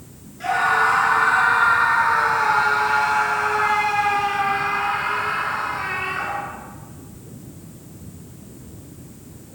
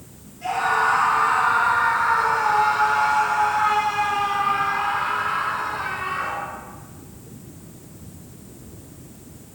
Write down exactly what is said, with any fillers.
(no speech)